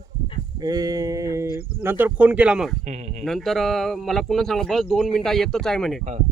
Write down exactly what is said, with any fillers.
नंतर फोन केला मग नंतर मला पुन्हा सांगलं बस दोन मिनिटं येतच आहे म्हणे.